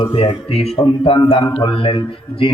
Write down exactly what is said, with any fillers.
একটি সন্তান দান করলেন।